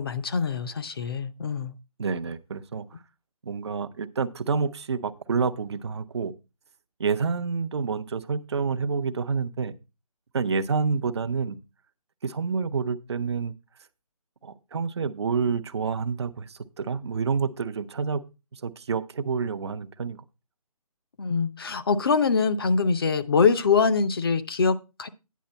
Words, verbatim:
많잖아요 사실. 응. 네네. 그래서 뭔가 일단 부담 없이 막 골라 보기도 하고 예산도 먼저 설정을 해 보기도 하는데 일단 예산보다는 특히 선물 고를 때는 어 '평소에 뭘 좋아한다고 했었더라?' 뭐 이런 것들을 좀 찾아서 기억해 보려고 하는 편인 것 같아요. 음. 어 그러면은 방금 이제 뭘 좋아하는지를 기억할